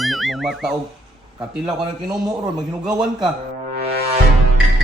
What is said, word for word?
Mong mataog, katilaw ka ng kinumo ron, maghinugawan ka.